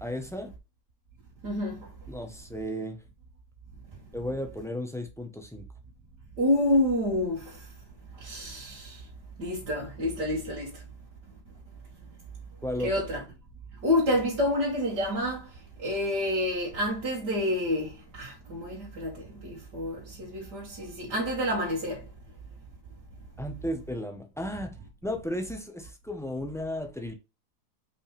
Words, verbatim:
a esa, uh-huh. no sé, le voy a poner un seis punto cinco. Uh, listo, listo, listo, listo. ¿Cuál ¿Qué otra? otra? Uh, ¿te has visto una que se llama eh, antes de... Ah, ¿cómo era? Espérate, before, sí es before, sí, sí, antes del amanecer. Antes del amanecer. Ah, no, pero ese es, ese es como una tri...